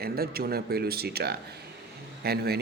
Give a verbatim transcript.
and the Jonah Pelusita. And when